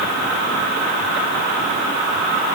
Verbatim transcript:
(no speech)